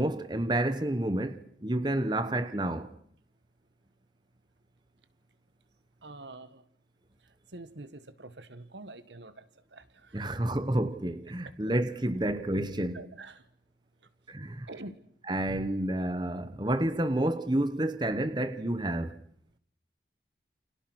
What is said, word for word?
Most embarrassing moment you can laugh at now. Uh, since this is a professional call, I cannot answer that. Okay, let's keep that question. And uh, what is the most useless talent that you have?